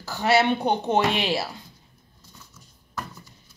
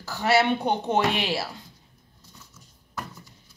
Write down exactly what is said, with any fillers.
crème coco here.